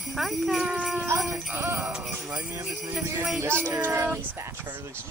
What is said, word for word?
Hi, Kyle. Oh, remind me of his name again, Mister Charlie's